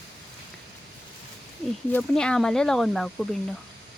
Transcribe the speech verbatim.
यो पनि आमाले लगाउनु भएको भिन्डो